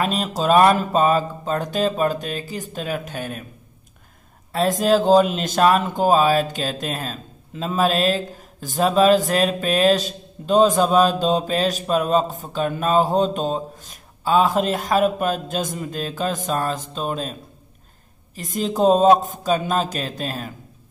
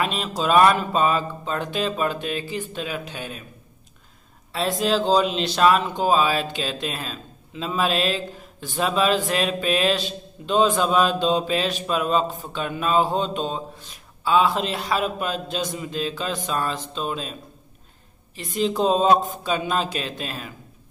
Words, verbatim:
यानी कुरान पाक पढ़ते पढ़ते किस तरह ठहरे। ऐसे गोल निशान को आयत कहते हैं। नंबर एक, ज़बर ज़ेर पेश दो ज़बर दो पेश पर वक्फ करना हो तो आखिरी हर्फ पर जज्म देकर सांस तोड़ें, इसी को वक्फ करना कहते हैं।